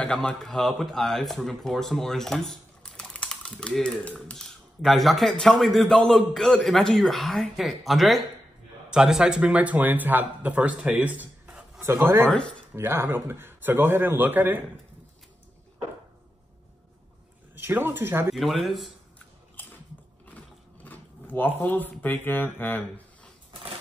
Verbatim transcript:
I got my cup with ice. We're gonna pour some orange juice. Bitch. Guys, y'all can't tell me this don't look good. Imagine you're high. Hey, Andre? Yeah. So I decided to bring my twin to have the first taste. So go, go ahead. First? Yeah, I haven't opened it. So go ahead and look at it. She don't look too shabby. You know what it is? Waffles, bacon, and